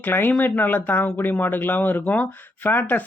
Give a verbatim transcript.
Climate நல்லா தாங்கக்கூடிய மாடுகளாகவும் இருக்கும். ஃபேட்டை